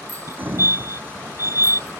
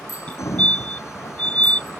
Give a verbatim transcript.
(no speech)